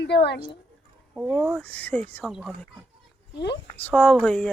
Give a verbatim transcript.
ও সেই সব হবে, সব হয়ে যাবে।